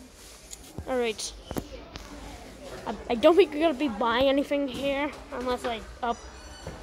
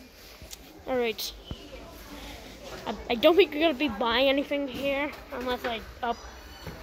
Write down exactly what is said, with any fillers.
Alright. I, I don't think we're gonna be buying anything here unless I up